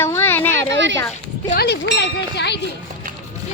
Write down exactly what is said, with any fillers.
હું એને રહી જાવ તે ઓલી ભૂલાઈ જશે આઈડી